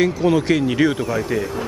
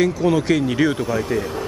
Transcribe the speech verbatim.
健康の健に龍と書いて